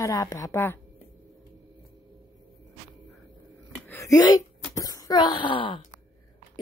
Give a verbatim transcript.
Para papá. ¡Ay! ¡Ah!